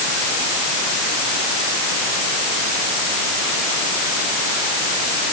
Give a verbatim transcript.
(no speech)